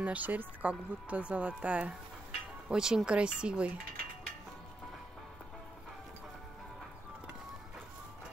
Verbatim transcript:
На шерсть как будто золотая. Очень красивый.